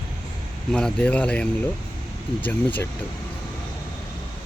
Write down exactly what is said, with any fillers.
మన దేవాలయంలో జమ్మి చెట్టు.